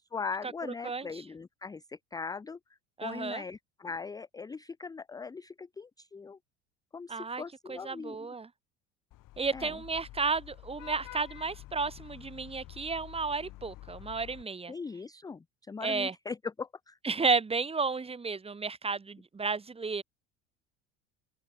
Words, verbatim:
sua Ficar água, né, pra ele crocante? não ficar ressecado, põe na Aham. airfryer, ele fica na ele fica quentinho, como se Ah, que fosse coisa novinho. boa. E tem um É. mercado o mercado mais próximo de mim aqui é uma hora e pouca, uma hora e Que meia. isso? Você mora no É. interior? É bem longe mesmo, o mercado de brasileiro.